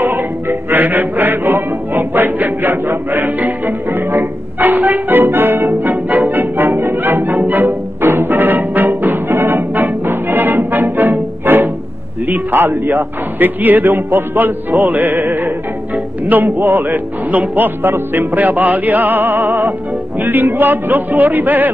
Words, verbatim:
Ve ne prego con quel che piace a me. L'Italia che chiede un posto al sole non vuole, non può star sempre a Balia, il linguaggio suo rivela